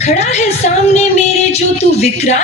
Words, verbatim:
खड़ा है सामने मेरे जो तू विकराल